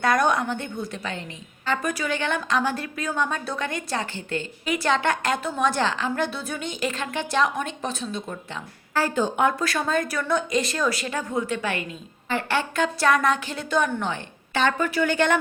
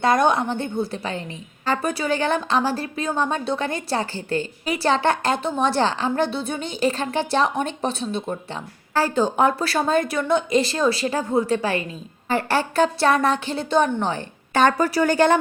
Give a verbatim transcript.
তারাও আমাদের ভুলতে পারেনি। তারপর চলে গেলাম আমাদের প্রিয় মামার দোকানে চা খেতে। এই চাটা এত মজা, আমরা দুজনেই এখানকার চা অনেক পছন্দ করতাম, তাই তো অল্প সময়ের জন্য এসেও সেটা ভুলতে পারিনি। আর এক কাপ চা না খেলে তো আর নয়। তারপর চলে গেলাম